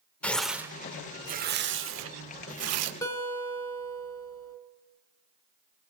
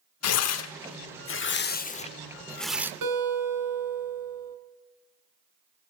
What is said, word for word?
(no speech)